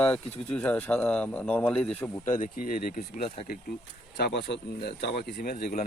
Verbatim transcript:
কিছু কিছু নর্মালি যেসব ভুট্টায় দেখি এই রেকিসগুলো থাকে একটু চাপা চাপা কিসিমের, যেগুলো